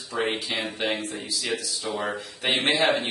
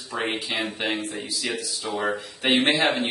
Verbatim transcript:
spray can things that you see at the store that you may have in